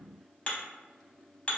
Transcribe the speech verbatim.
(no speech)